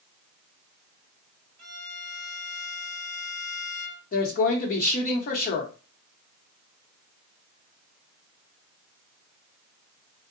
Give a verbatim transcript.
There's going to be shooting for sure.